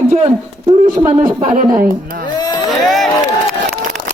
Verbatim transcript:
একজন পুরুষ মানুষ পারে নাই।